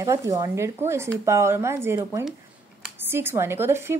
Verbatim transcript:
कति हन्ड्रेड को यसरी पावरमा zero point six भनेको त